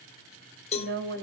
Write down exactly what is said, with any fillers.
No one